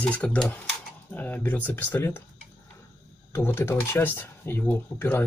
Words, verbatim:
Здесь, когда берется пистолет, то вот эта вот часть его упирает